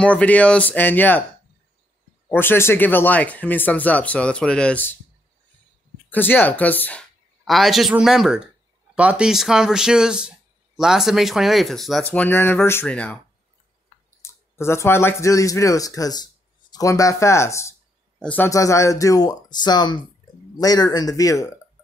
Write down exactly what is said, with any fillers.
more videos, and yeah. Or should I say give it a like? It means thumbs up, so that's what it is. Because, yeah, because I just remembered. Bought these Converse shoes last of May twenty-eighth, so that's one year anniversary now. Because that's why I like to do these videos, because it's going back fast. And sometimes I do some later in the video,